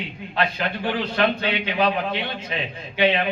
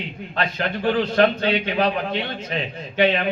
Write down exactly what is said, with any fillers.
આ સદગુરુ સંત એક એવા વકીલ છે કે